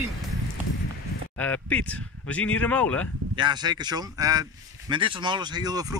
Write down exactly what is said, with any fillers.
Uh, Piet, we zien hier de molen. Ja, zeker John. Uh, met dit soort molens hielden we vroeger